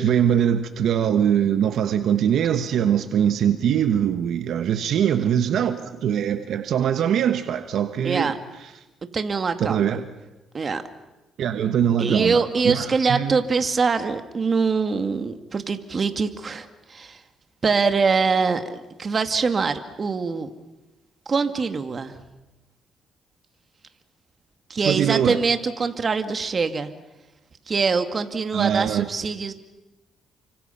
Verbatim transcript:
vêm a bandeira de Portugal não fazem continência, não se põem em sentido, e às vezes sim, outras vezes não. É, é pessoal mais ou menos, pá, é pessoal que... Yeah. Eu tenho lá Estás calma. A ver? Yeah. Yeah, eu tenho lá calma. E eu, eu se calhar estou a pensar num partido político para que vai se chamar o Continua, que é Continua. Exatamente o contrário do Chega, que é o Continua ah. a dar subsídios